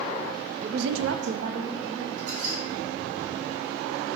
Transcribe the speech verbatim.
It was interrupted by